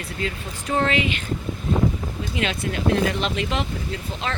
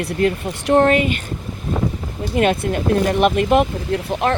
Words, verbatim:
It's a beautiful story. With, you know, it's in a, in a lovely book with a beautiful art.